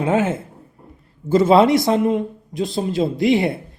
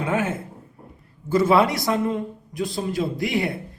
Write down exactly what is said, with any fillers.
ਹੈ। ਗੁਰਬਾਣੀ ਸਾਨੂੰ ਜੋ ਸਮਝਾਉਂਦੀ ਹੈ